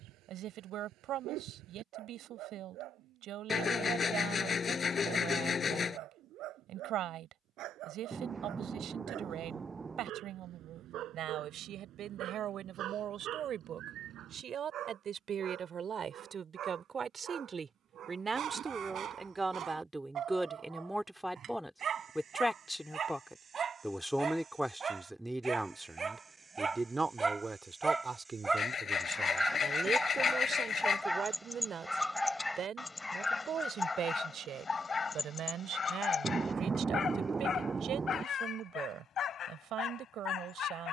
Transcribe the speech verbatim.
As if it were a promise yet to be fulfilled, Joe laid her head down and cried, as if in opposition to the rain pattering on the roof. Now, if she had been the heroine of a moral storybook, she ought at this period of her life to have become quite saintly, renounced the world and gone about doing good in a mortified bonnet, with tracts in her pocket. There were so many questions that needed answering, he did not know where to stop asking them of himself. A little more sunshine to ripen the nuts. Then, not a boy's impatient shake, but a man's hand reached out to pick it gently from the burr and find the kernel sound